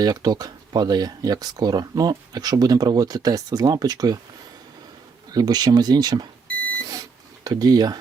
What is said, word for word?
як ток падає, як скоро. Ну, якщо будемо проводити тест з лампочкою, або з чимось іншим, тоді я